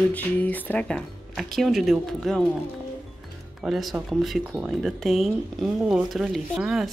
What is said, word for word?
de estragar. Aqui onde deu o pulgão, ó, olha só como ficou. Ainda tem um ou outro ali. Mas